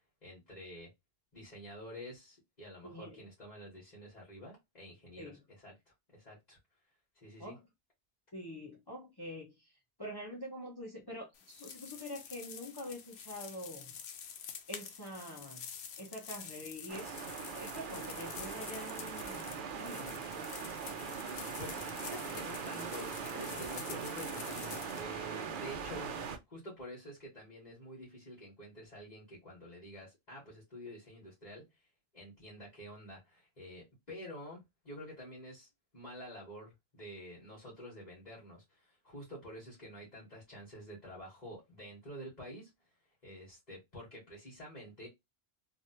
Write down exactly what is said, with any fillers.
entre diseñadores y a lo mejor Ingenieros. quienes toman las decisiones arriba e ingenieros. Sí. Exacto, exacto. Sí, sí, sí. Oh, sí, ok. Pero realmente como tú dices, pero su- si tú supieras que nunca había escuchado esa, esa carrera y es, es que cuando te enseñan allá en, en México. Pues fíjate que no tanto, fíjate que no tanto. Eh, de hecho, justo por eso es que también es muy difícil que encuentres a alguien que cuando le digas, ah, pues estudio diseño industrial, entienda qué onda. Eh, pero yo creo que también es mala labor de nosotros de vendernos. Justo por eso es que no hay tantas chances de trabajo dentro del país, este, porque precisamente